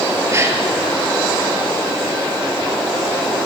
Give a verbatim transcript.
(no speech)